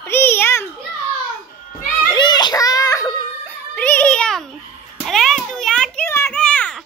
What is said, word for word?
प्रियम प्रियम प्रियम अरे तू यहाँ क्यों आ गया?